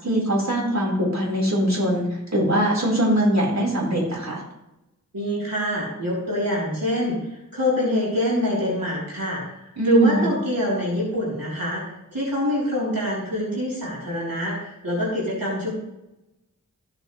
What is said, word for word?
ที่เขาสร้างความผูกพันในชุมชนหรือว่าชุมชนเมืองใหญ่ได้สำเร็จอะค่ะมีค่ะยกตัวอย่างเช่นโคเปนเฮเกนในเดนมาร์กค่ะอืหรือว่าโตมเกียวในญี่ปุ่นนะคะที่เขามีโครงการพื้นที่สาธารณะแล้วก็กิจกรรมชุม